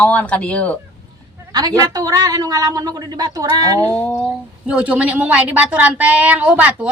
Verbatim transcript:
Awan ka dieu. Arek baturan anu ngalamun mah kudu di baturan. Oh. Nya cuma nih mung wae di baturan teh. Oh batur